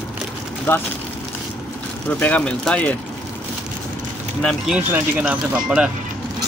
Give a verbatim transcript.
दस रुपये का मिलता है ये। नमकीन सलेंटी के नाम से पापड़ है।